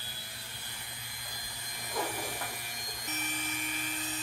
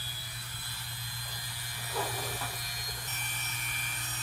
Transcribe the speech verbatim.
(no speech)